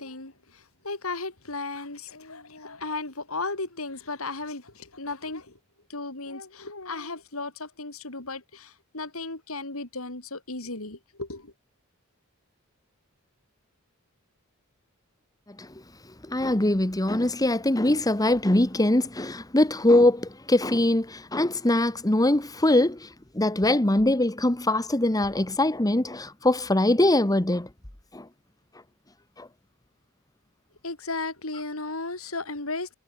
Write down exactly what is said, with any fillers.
everything. Like I had plans and w- all the things, but I haven't nothing to means I have lots of things to do, but nothing can be done so easily. I agree with you. Honestly, I think we survived weekends with hope, caffeine, and snacks, knowing full that, well, Monday will come faster than our excitement for Friday ever did. Exactly, you know. So embrace